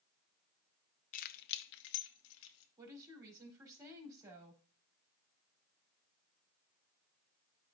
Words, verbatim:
What is your reason for saying so?